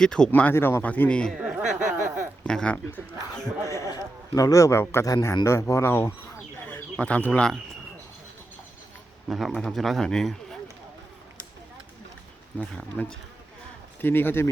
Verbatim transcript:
คิดถูกมากที่เรามาพักที่นี่นะครับเราเลือกแบบกระทันหันด้วยเพราะเรามาทำธุระนะครับมาทำธุระแถวนี้นะครับมันที่นี่เขาจะมี